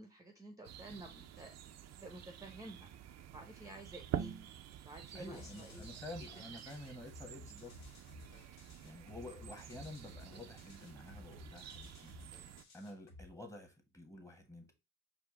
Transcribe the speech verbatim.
الحاجات اللي أنت قُلتها إنك مت متفهمها، وعارف هي عايزة إيه، وعارف هي أيوه ناقصها أنا إيه، فاهم جدًا. أنا فاهم هي ناقصها إيه بالضبط، يعني هو وأحيانًا بابقى واضح جدًا معاها باقول لها حبيبتي أنا ال الوضع ف بيقول واحد، اتنين، تلاتة